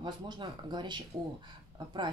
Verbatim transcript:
возможно, говорящий о празднике.